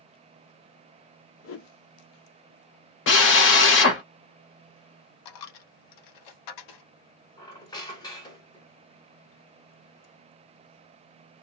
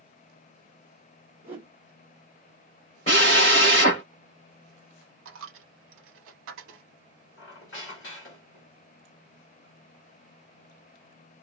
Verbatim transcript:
(no speech)